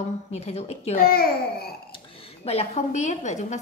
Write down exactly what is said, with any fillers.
Nhìn thấy dấu x chưa? Vậy là không biết, vậy chúng ta